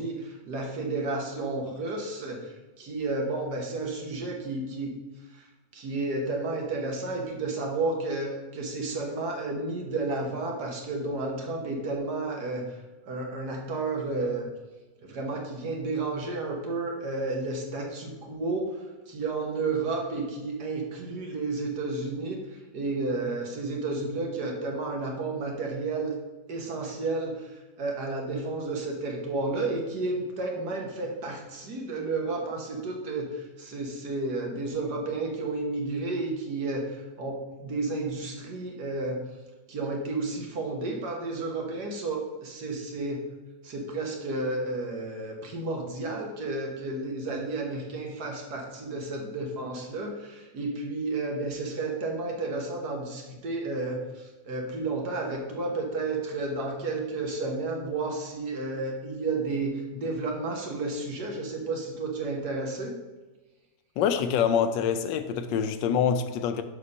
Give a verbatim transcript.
la Fédération russe, qui, euh, bon, ben, c'est un sujet qui, qui, qui est tellement intéressant, et puis de savoir que, que c'est seulement euh, mis de l'avant parce que Donald Trump est tellement euh, un, un acteur euh, vraiment qui vient déranger un peu euh, le statu quo qu'il y a en Europe et qui inclut les États-Unis, et euh, ces États-Unis-là qui ont tellement un apport matériel essentiel euh, à la défense de ce territoire-là, et qui est peut-être même fait partie de l'Europe. Hein. C'est tout, euh, c'est, c'est euh, des Européens qui ont émigré et qui euh, ont des industries euh, qui ont été aussi fondées par des Européens. Ça, c'est, c'est, c'est presque euh, primordial que, que les alliés américains fassent partie de cette défense-là. Et puis, euh, ben, ce serait tellement intéressant d'en discuter euh, euh, plus longtemps avec toi, peut-être dans quelques semaines, voir si euh, il y a des développements sur le sujet. Je ne sais pas si toi tu es intéressé. Ouais, je serais carrément intéressé et peut-être que justement discuter dans